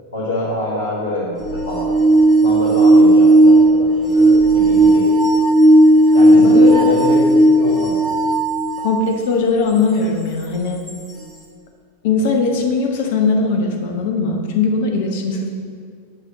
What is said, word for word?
Hoca hala göremedi falan. Sınavda daha da iyi gibi. Yani kompleksli hocaları anlamıyorum ya. Hani insan iletişimin yoksa sen neden hocasın, anladın mı? Çünkü bunlar iletişimsiz